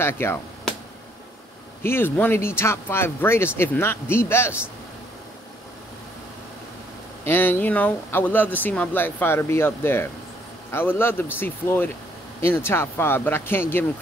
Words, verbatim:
Pacquiao. He is one of the top five greatest, if not the best. And, you know, I would love to see my black fighter be up there. I would love to see Floyd in the top five, but I can't give him